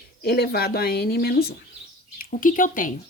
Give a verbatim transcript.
elevado a n menos um. O que que eu tenho?